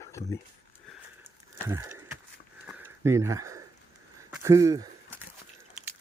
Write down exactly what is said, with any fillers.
ตรงนี้นี่นะฮะคือ